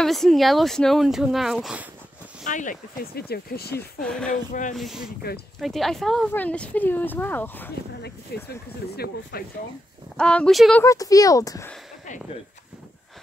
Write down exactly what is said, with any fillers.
I've never seen yellow snow until now. I like the first video because she's falling over and it's really good. I did. I fell over in this video as well. Yeah, but I like the first one because of the snowball fight. Um, we should go across the field. Okay. Good.